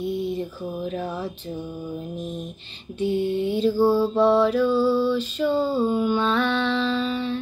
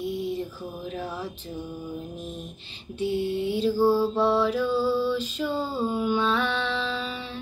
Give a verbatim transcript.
দীর্ঘ রজনী দীর্ঘ বরষ মান